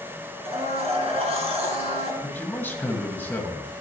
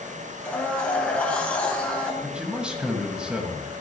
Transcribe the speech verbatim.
But you must go to the settlement.